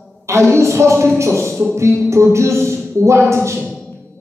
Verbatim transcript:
I use all scriptures to produce one teaching.